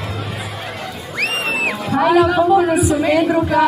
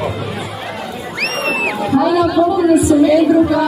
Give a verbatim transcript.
Olha como me celebro.